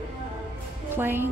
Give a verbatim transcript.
Flame.